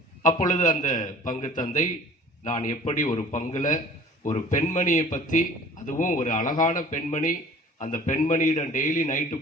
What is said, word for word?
அப்பொழுது அந்த பங்கு தந்தை, நான் எப்படி ஒரு பங்குல ஒரு பெண்மணியை பற்றி, அதுவும் ஒரு அழகான பெண்மணி, அந்த பெண்மணியிடம் டெய்லி நைட்டு